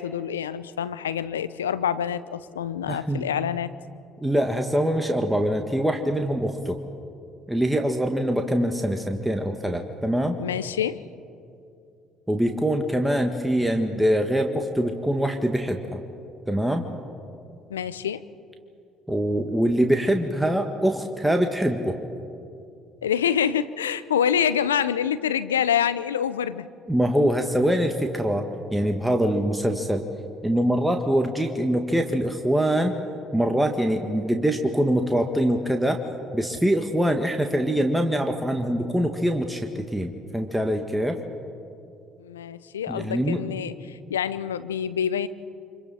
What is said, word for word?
دول ايه؟ انا مش فاهمه حاجه لغايه في اربع بنات اصلا في الاعلانات. لا هسا هم مش أربع بنات، هي واحدة منهم أخته اللي هي أصغر منه بكم من سنة، سنتين أو ثلاث. تمام. ماشي. وبيكون كمان في عند غير أخته بتكون واحدة بحبها. تمام. ماشي. و- واللي بحبها أختها بتحبه. هو ليه يا جماعه من قله الرجاله يعني؟ ايه الاوفر ده؟ ما هو هسا وين الفكرة يعني بهذا المسلسل؟ إنه مرات بورجيك إنه كيف الإخوان مرات يعني قديش بكونوا مترابطين وكذا، بس في إخوان إحنا فعليا ما بنعرف عنهم بكونوا كثير متشتتين. فهمتي علي كيف؟ ماشي. قصدك يعني م... ان يعني م- بي- بيبين